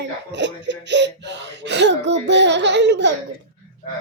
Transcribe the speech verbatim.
ভগবান ভগবান